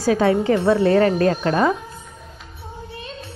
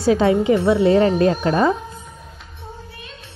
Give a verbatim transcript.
చేసే టైంకి ఎవ్వరు లేరండి అక్కడ.